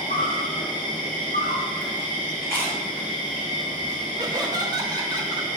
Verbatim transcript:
(no speech)